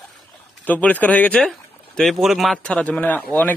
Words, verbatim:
তো পরিষ্কার হয়ে গেছে। তো এই পুকুরে মাছ ছাড়া আছে, মানে অনেক